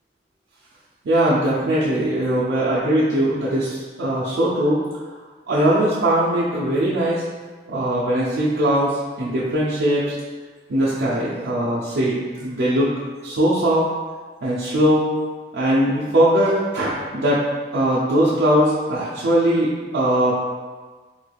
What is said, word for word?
Yeah, definitely. Uh, well, I agree with you. That is uh, so true. I always found it very nice uh, when I see clouds in different shapes in the sky. Uh, see, they look so soft and slow, and we forgot that uh, those clouds actually uh,